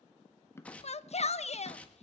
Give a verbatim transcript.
We'll kill you!